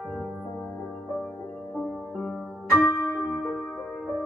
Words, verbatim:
(no speech)